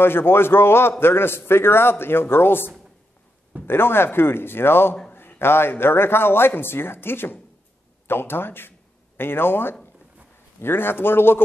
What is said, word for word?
As your boys grow up, they're going to figure out that, you know, girls, they don't have cooties, you know. Uh, they're going to kind of like them, so you have to teach them, don't touch. And you know what? You're going to have to learn to look